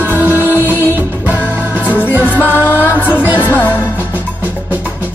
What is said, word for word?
Cóż więc mam, cóż więc mam?